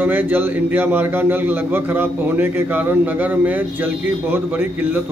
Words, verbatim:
में जल इंडिया मार्ग का नल लगभग खराब होने के कारण नगर में जल की बहुत बड़ी किल्लत